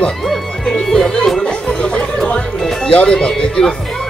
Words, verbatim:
やればできる。